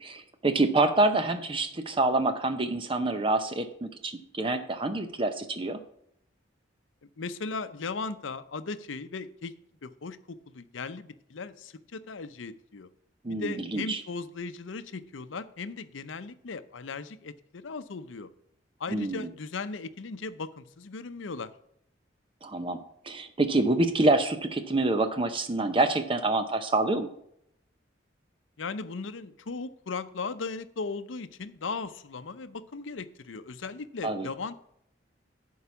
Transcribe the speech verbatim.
Peki parklarda hem çeşitlilik sağlamak hem de insanları rahatsız etmek için genellikle hangi bitkiler seçiliyor? Mesela lavanta, adaçayı ve kekik gibi hoş kokulu yerli bitkiler sıkça tercih ediliyor. Bir Hmm, de hem ilginç. tozlayıcıları çekiyorlar hem de genellikle alerjik etkileri az oluyor. Ayrıca Hmm, düzenli ekilince bakımsız görünmüyorlar. tamam. Peki bu bitkiler su tüketimi ve bakım açısından gerçekten avantaj sağlıyor mu? Yani bunların çoğu kuraklığa dayanıklı olduğu için daha az sulama ve bakım gerektiriyor. Özellikle Tabii. lavanta